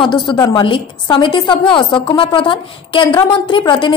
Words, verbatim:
मधुसूदन मल्लिक, समिति सभ्य अशोक कुमार प्रधान, केन्द्र मंत्री प्रतिनिधि